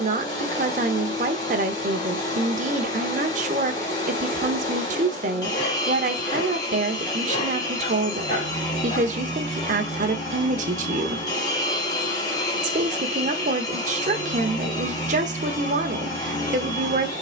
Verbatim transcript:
Not because I'm white that I say this. Indeed, I'm not sure it becomes me to say it, yet I'd have out there that you should not be told of it, because you think he acts out of enmity to you. His face looking upwards, it struck him that it was just what he wanted. It would be worth